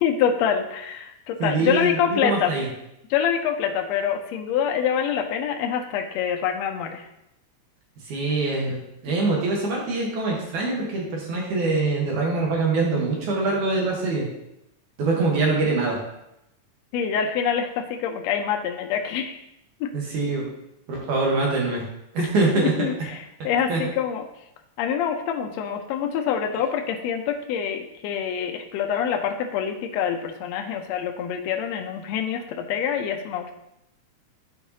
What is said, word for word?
Y total, total. Yo la vi ¿Y, y cómo hasta completa. ahí? Yo la vi completa, pero sin duda ella vale la pena es hasta que Ragnar muere. Sí, es, es emotivo esa parte y es como extraño porque el personaje de, de Ragnar va cambiando mucho a lo largo de la serie. Después como que ya no quiere nada. Sí, ya al final está así como que ahí mátenme ya que Sí, por favor, mátenme. es así como... A mí me gusta mucho, me gusta mucho sobre todo porque siento que, que explotaron la parte política del personaje, o sea, lo convirtieron en un genio estratega y eso me gusta.